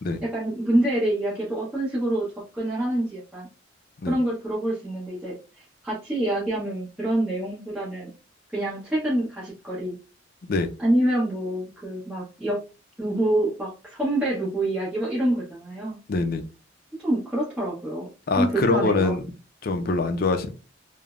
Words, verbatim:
네. 약간 문제에 대해 이야기해도 어떤 식으로 접근을 하는지 약간 그런 네. 걸 들어볼 수 있는데 이제 같이 이야기하면 그런 내용보다는 그냥 최근 가십거리 네. 아니면 뭐 그 막 옆 누구 막 선배 누구 이야기 막 이런 거잖아요. 네네. 좀 그렇더라고요. 좀 아, 그런 불편해요. 거는 좀 별로 안 좋아하신.